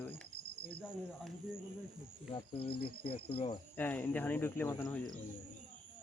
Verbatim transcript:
হ্যাঁ, ইন্ডিয়া হানি ঢুকলে মাথানো হয়ে যাবে।